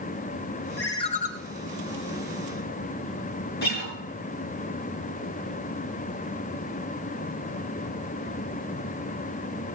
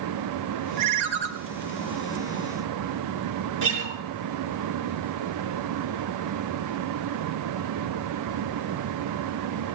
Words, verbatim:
(no speech)